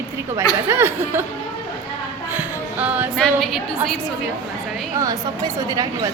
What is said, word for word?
को भाइ भन्छ म्यामले ए टु जेड सोधिराख्नु भएको छ है सबै सोधिराख्नु भएको